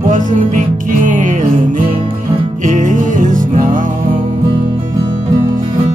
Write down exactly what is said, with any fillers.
wasn't beginning is now.